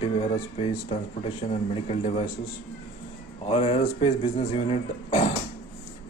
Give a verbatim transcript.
Aerospace, Transportation and Medical Devices. Our aerospace business unit